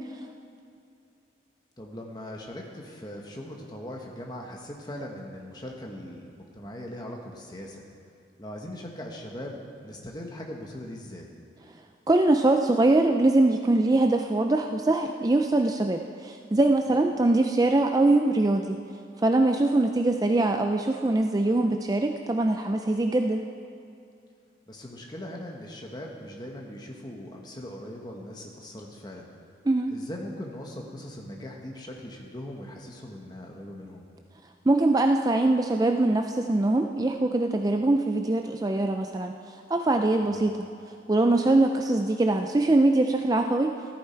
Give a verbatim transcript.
طب لما شاركت في في شغل تطوعي في الجامعة حسيت فعلا إن المشاركة المجتمعية ليها علاقة بالسياسة. لو عايزين نشجع الشباب نستغل الحاجة البسيطة دي إزاي؟ كل نشاط صغير لازم يكون ليه هدف واضح وسهل يوصل للشباب، زي مثلا تنظيف شارع أو يوم رياضي. فلما يشوفوا نتيجة سريعة أو يشوفوا ناس زيهم بتشارك طبعا الحماس هيزيد جدا. بس المشكلة هنا إن الشباب مش دايما بيشوفوا أمثلة قريبة لناس اتأثرت فعلا. مهم. إزاي ممكن نوصل قصص النجاح دي بشكل يشدهم ويحسسهم إنها قريبة منهم؟ ممكن بقى نستعين بشباب من نفس سنهم يحكوا كده تجاربهم في فيديوهات قصيرة مثلا أو فعاليات بسيطة. ولو نشرنا القصص دي كده على السوشيال ميديا بشكل عفوي